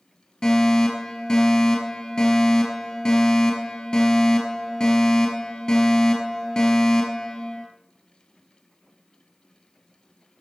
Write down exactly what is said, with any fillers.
(no speech)